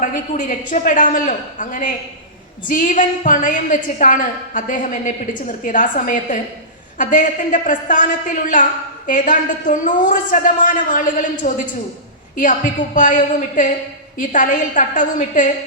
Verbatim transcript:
പുറകിൽ കൂടി രക്ഷപ്പെടാമല്ലോ. അങ്ങനെ ജീവൻ പണയം വെച്ചിട്ടാണ് അദ്ദേഹം എന്നെ പിടിച്ചു നിർത്തിയത്. ആ സമയത്ത് അദ്ദേഹത്തിന്റെ പ്രസ്ഥാനത്തിലുള്ള ഏതാണ്ട് തൊണ്ണൂറ് ശതമാനം ആളുകളും ചോദിച്ചു, ഈ അപ്പിക്കുപ്പായവും ഇട്ട് ഈ തലയിൽ തട്ടവും ഇട്ട്